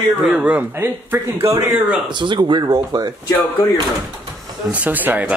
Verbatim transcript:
Your room. Go to your room. I didn't freaking go to your room. This was like a weird role play. Joe, go to your room. I'm so sorry about